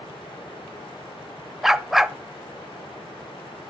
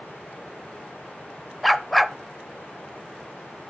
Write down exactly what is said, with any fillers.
(no speech)